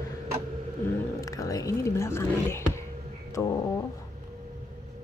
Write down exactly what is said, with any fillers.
hmm, kalau yang ini di belakang deh tuh.